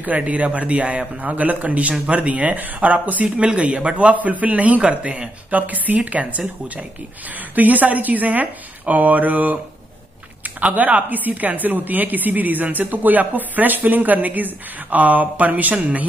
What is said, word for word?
Criteria भर दिया है अपना, गलत कंडीशंस भर दी हैं और आपको सीट मिल गई है बट वो आप फुलफिल नहीं करते हैं तो आपकी सीट कैंसिल हो जाएगी। तो ये सारी चीजें हैं। और अगर आपकी सीट कैंसिल होती है किसी भी रीजन से तो कोई आपको फ्रेश फिलिंग करने की परमिशन नहीं